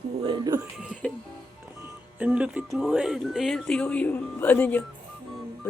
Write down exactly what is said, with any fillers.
Well, ang lupit mo, well. Ayan, tingnan mo yung ano niya.